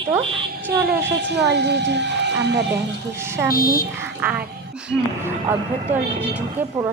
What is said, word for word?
তো চলে এসেছি অলরেডি আমরা ব্যাংকের সামনে। আর অভ্র তো অলরেডি ঢুকে পুরো